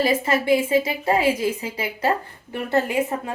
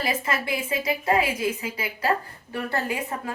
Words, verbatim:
less থাকবে এই সাইডে একটা, এই যে এই সাইডে একটা, দুটোটা লেস আপনারা